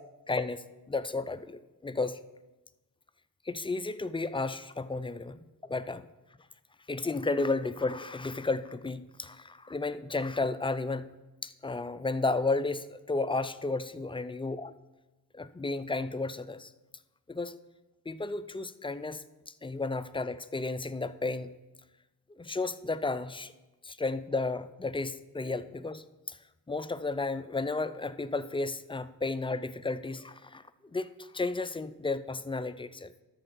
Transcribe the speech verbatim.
kindness. That's what I believe. Because it's easy to be harsh upon everyone, but uh, it's incredible difficult, difficult to be remain gentle or even uh, when the world is too harsh towards you and you uh, being kind towards others. Because people who choose kindness even after experiencing the pain shows that uh, sh- strength the, that is real. Because most of the time whenever uh, people face uh, pain or difficulties, they changes in their personality itself.